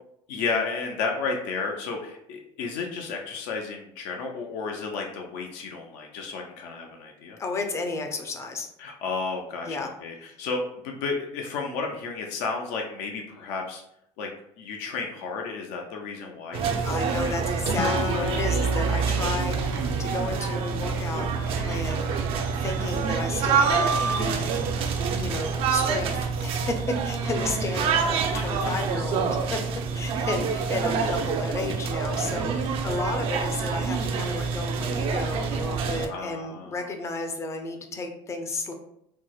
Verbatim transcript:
Yeah, and that right there. So, i- is it just exercise in general, or, or is it like the weights you don't like? Just so I can kind of have an idea. Oh, it's any exercise. Oh, gotcha. Yeah. Okay. So, but but if, from what I'm hearing, it sounds like maybe perhaps like you train hard. Is that the reason why you don't I like know weights? that's exactly what it is, is that I try to go into a workout plan thinking that I still have the, you know, strength and the stamina of a twenty-five-year-old. And and I'm double that age now, so a lot of it is that I have to kind of let go of my ego a little bit and Uh, recognize that I need to take things slow